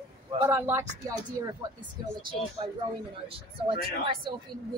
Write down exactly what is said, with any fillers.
but I liked the idea of what this girl achieved by rowing an ocean. So I threw myself in with